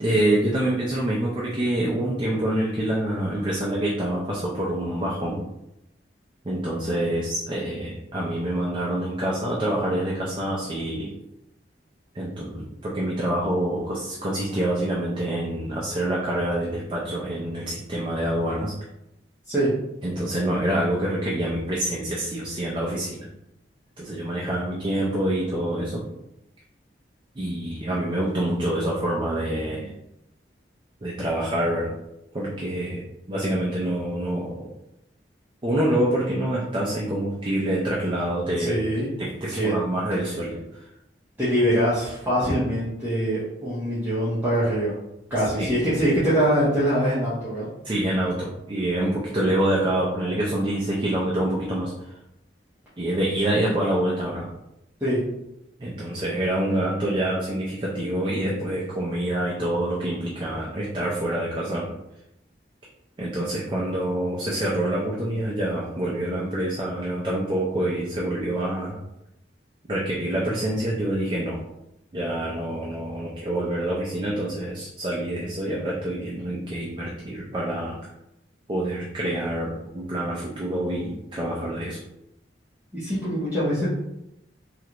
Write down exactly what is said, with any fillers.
Eh, yo también pienso lo mismo porque hubo un tiempo en el que la empresa en la que estaba pasó por un bajón. Entonces, eh, a mí me mandaron en casa a trabajar desde casa así, ento- porque mi trabajo cons- consistía básicamente en hacer la carga del despacho en el sistema de aduanas. Sí, Entonces, no era algo que requería mi presencia sí o sí en la oficina. Entonces, yo manejaba mi tiempo y todo eso. Y a mí me gustó mucho esa forma de, de trabajar porque básicamente no, no, uno luego porque no gastas en combustible, en traslado, te, sí, te, te sobra que más del sueldo. te liberas fácilmente un millón para arriba, casi. Si es que, Sí, si es que te la, te la das en auto, ¿verdad? sí, en auto. Y es un poquito lejos de acá, ponerle que son dieciséis kilómetros, un poquito más. Y es de ida y después a la vuelta, ¿verdad? Sí, Entonces era un gasto ya significativo y después comida y todo lo que implica estar fuera de casa. Entonces cuando se cerró la oportunidad ya volvió la empresa a levantar un poco y se volvió a requerir la presencia, yo dije no, ya no, no, no quiero volver a la oficina, entonces salí de eso y ahora estoy viendo en qué invertir para poder crear un plan a futuro y trabajar de eso. y sí, porque muchas veces